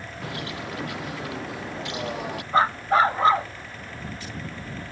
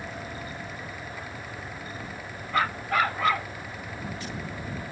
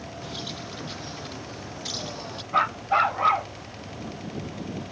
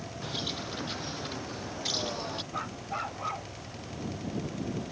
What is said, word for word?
(no speech)